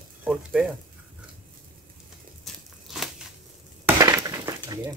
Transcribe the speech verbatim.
Golpea. Bien.